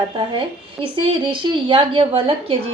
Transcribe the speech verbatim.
आता है। इसे ऋषि याज्ञवल्क्य जी